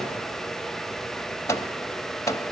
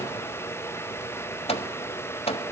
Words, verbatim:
(no speech)